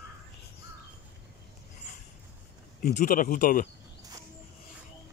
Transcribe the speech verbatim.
জুতাটা খুলতে হবে।